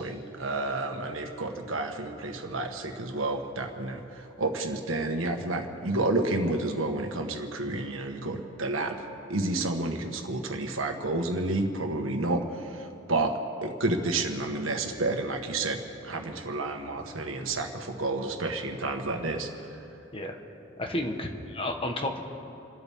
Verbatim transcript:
Um, and they've got the guy I think who plays for Leipzig as well. That, you know, options there. Then you have like you got to look inward as well when it comes to recruiting. You know, you got the lab. Is he someone who can score twenty-five goals in the league? Probably not, but a good addition nonetheless. It's better than, like you said, having to rely on Martinelli and Saka for goals, especially in times like this. Yeah, I think uh, on top